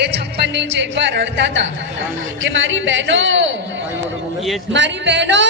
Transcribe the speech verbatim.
છપ્પન ઇંચ એકવાર રડતા હતા કે મારી બહેનો મારી બહેનો